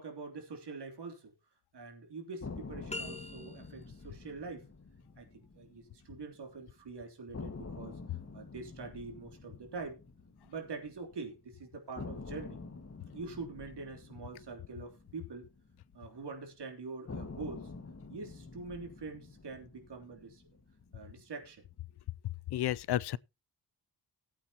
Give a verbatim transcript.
about the social life also. And U P S C preparation also affects social life. I think uh, is- students often feel isolated because uh, they study most of the time, but that is okay. This is the part of journey. You should maintain a small circle of people uh, who understand your uh, goals. Yes, too many friends can become a dis- uh, distraction. Yes, absolutely.